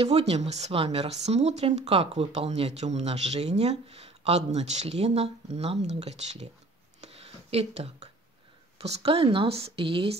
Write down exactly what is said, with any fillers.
Сегодня мы с вами рассмотрим, как выполнять умножение одночлена на многочлен. Итак, пускай у нас есть